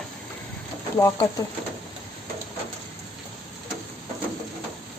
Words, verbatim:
wakatu.